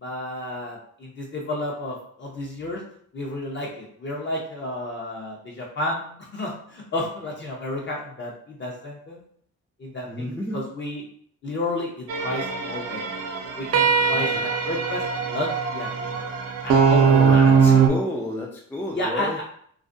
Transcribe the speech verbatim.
but in this develop of, of these years, we really like it. We're like uh, the Japan of Latin America in that in that sentence, in that thing, because we literally eat rice all day. We can eat rice at breakfast, lunch, yeah, dinner, and all of that. Oh, that's cool. That's cool, Yeah, bro.